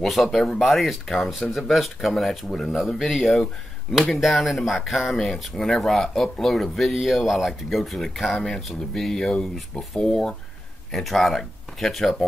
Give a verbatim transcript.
What's up, everybody? It's the Common Sense Investor coming at you with another video. Looking down into my comments, whenever I upload a video, I like to go to the comments of the videos before and try to catch up on